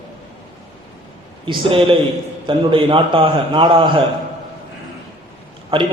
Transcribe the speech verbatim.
இஸ்ரேலை தன்னுடைய நாட்டாக நாடாக